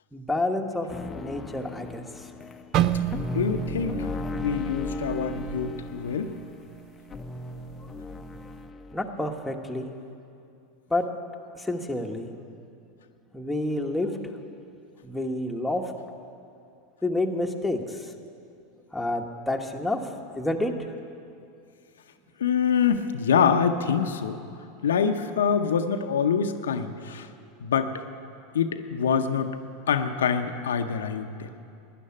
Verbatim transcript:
Balance of nature, I guess. Do you think we used our youth well? Not perfectly, but sincerely. We lived, we laughed, we made mistakes. Uh, that's enough, isn't it? Mm, yeah, I think so. Life uh, was not always kind, but it was not unkind either, I would tell.